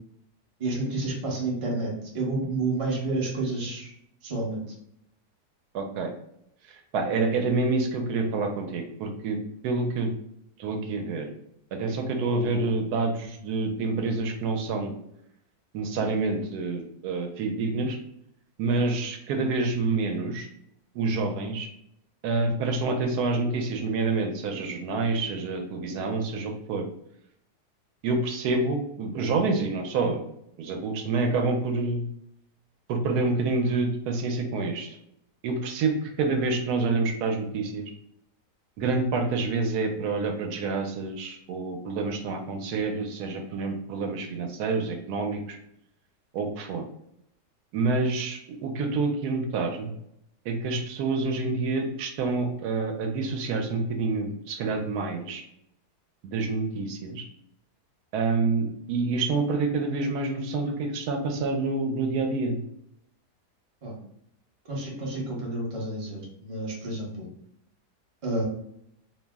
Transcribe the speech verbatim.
e as notícias que passam na internet. Eu vou, vou mais ver as coisas pessoalmente. Ok. Pá, era, era mesmo isso que eu queria falar contigo, porque pelo que eu estou aqui a ver, atenção que eu estou a ver dados de, de empresas que não são necessariamente uh, fidedignas, mas cada vez menos os jovens uh, prestam atenção às notícias, nomeadamente seja jornais, seja televisão, seja o que for. Eu percebo, os jovens e não só, os adultos também acabam por, por perder um bocadinho de, de paciência com isto. Eu percebo que cada vez que nós olhamos para as notícias, grande parte das vezes é para olhar para desgraças ou problemas que estão a acontecer, seja problemas financeiros, económicos, ou o que for. Mas o que eu estou aqui a notar é que as pessoas hoje em dia estão a, a dissociar-se um bocadinho, se calhar demais, das notícias um, e estão a perder cada vez mais noção do que é que se está a passar no, no dia-a-dia. Oh, consigo, consigo compreender o que estás a dizer, mas, por exemplo, uh,